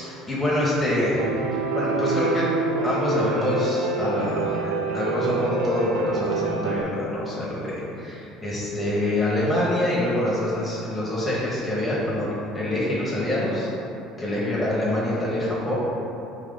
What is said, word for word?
Y bueno, este, bueno, pues creo que ambos sabemos a, a grosso modo todo lo que pasó en la Segunda Guerra, ¿no? O sea, lo de este, Alemania y luego las dos, los dos ejes que había, bueno, el eje y los aliados, que el eje era Alemania, Italia y Japón.